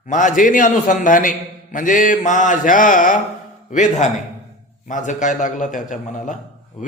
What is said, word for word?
माझेनी अनुसंधाने म्हणजे माझ्या वेधाने, माझं काय लागलं त्याच्या मनाला